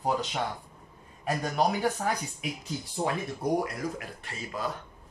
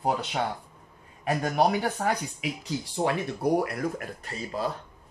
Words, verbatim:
for the shaft. And the nominal size is eighty, so I need to go and look at the table